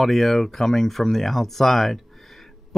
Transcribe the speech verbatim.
audio coming from the outside.